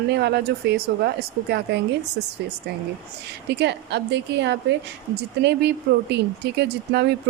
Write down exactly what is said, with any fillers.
सामने वाला जो फेस होगा इसको क्या कहेंगे, सिस फेस कहेंगे। ठीक है, अब देखिए यहाँ पे जितने भी प्रोटीन, ठीक है, जितना भी